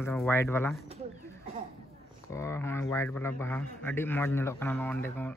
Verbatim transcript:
white वाला को white वाला बाहा अड़ी मौज नेलोग कना नोंडे को